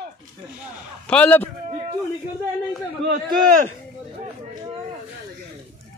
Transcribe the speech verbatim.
फल क्यों नहीं करता है नहीं पे